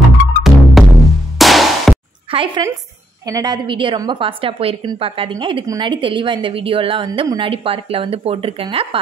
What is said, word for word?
Hi friends, என்னடா இது video ரொம்ப ஃபாஸ்டா போயிருக்குன்னு பார்க்காதீங்க. இதுக்கு முன்னாடி தெளிவா இந்த வீடியோலாம் வந்து முன்னாடி பார்ட்ல வந்து போட்டுருக்கேங்க.